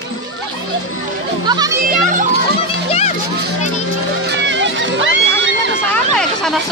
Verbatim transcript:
Mama Miriam! Mama Miriam! Ay, ano na sa ano eh, kasana